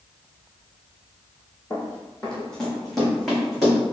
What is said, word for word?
(no speech)